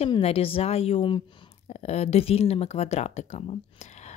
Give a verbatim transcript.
нарізаю довільними квадратиками.